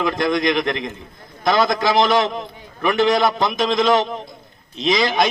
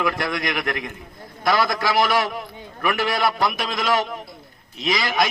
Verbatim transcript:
చర్చ చేయడం జరిగింది. తర్వాత క్రమంలో రెండు వేల పంతొమ్మిదిలో ఏ